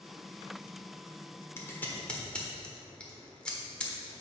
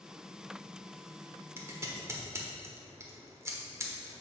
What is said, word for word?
(no speech)